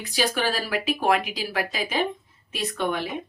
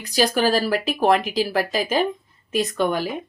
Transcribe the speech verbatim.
Mix చేసుకునే దాన్ని బట్టి క్వాంటిటీని బట్టి అయితే తీసుకోవాలి.